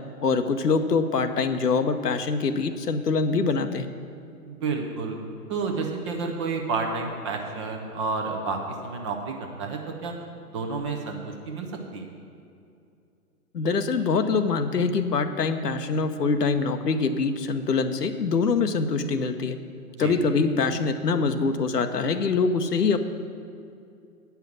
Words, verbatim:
और कुछ लोग तो पार्ट टाइम जॉब और पैशन के बीच संतुलन भी बनाते हैं। बिल्कुल। तो जैसे कि अगर कोई पार्ट टाइम पैशन और बाकी समय नौकरी करता है, तो क्या दोनों में संतुष्टि मिल सकती है? दरअसल बहुत लोग मानते हैं कि पार्ट टाइम पैशन और फुल टाइम नौकरी के बीच संतुलन से दोनों में संतुष्टि मिलती है। कभी जी। कभी पैशन इतना मजबूत हो जाता है कि लोग उसे ही